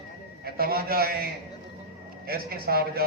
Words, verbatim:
ऐं तव्हांजा ऐं एस के साहब जा